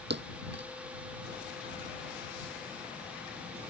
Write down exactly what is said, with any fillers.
(no speech)